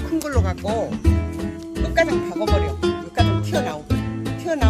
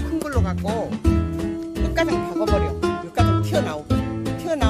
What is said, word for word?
큰 걸로 갖고 끝가장 박아버려. 끝가장 튀어나오고 튀어나오고